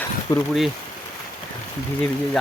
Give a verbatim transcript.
পুরোপুরি ভিজে ভিজে